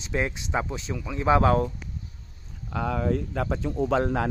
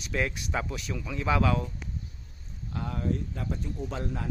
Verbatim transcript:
specs, tapos yung pang ibabaw uh, dapat yung oval na